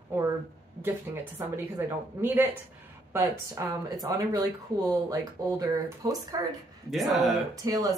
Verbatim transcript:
or gifting it to somebody because I don't need it. But um, it's on a really cool, like, older postcard. Yeah. So Tayla's